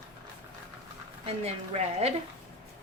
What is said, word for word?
and then red,